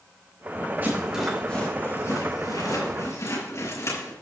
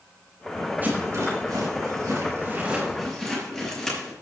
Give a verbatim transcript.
(no speech)